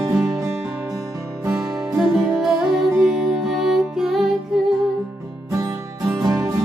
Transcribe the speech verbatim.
(no speech)